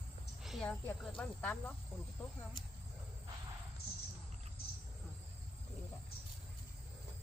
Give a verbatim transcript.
เกี่ยวเกี่ยวเกิดมันตั้มเนาะฝนจะตกน้ำ